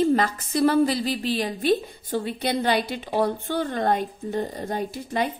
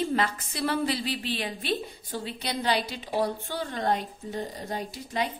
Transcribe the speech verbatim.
maximum will be B L V. So we can write it also, write, write it like